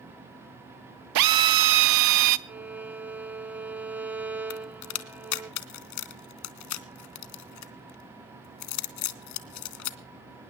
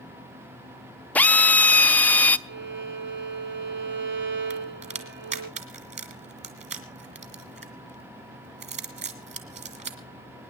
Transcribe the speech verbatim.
(no speech)